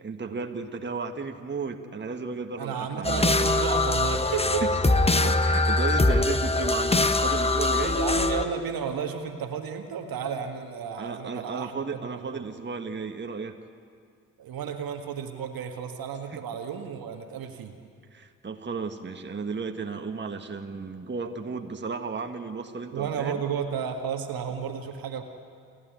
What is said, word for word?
انت بجد انت جوعتني في موت، انا لازم اجي اجرب انا الاكله عامة دي. انت لازم تعزمني في يوم عندك فاضي الاسبوع اللي يا جاي. عم يلا بينا والله، شوف انت فاضي امتى وتعالى يا عم انا اعزمك على انا احلى فاضي انا فطار. فاضي الاسبوع اللي جاي، ايه رايك؟ وانا كمان فاضي الاسبوع الجاي، خلاص تعالى نرتب على يوم ونتقابل فيه. طب خلاص ماشي، انا دلوقتي انا هقوم علشان جوعت موت بصراحه، وعامل الوصفه اللي انت وانا قلتها برضو لي. جوه، خلاص انا هقوم برضو اشوف حاجة